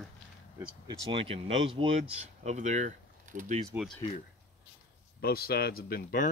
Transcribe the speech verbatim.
It's, it's linking those woods over there with these woods here. Both sides have been burnt.